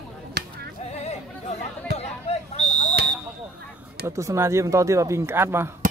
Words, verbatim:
tôi xin là gì mình to tiêu là pin cát mà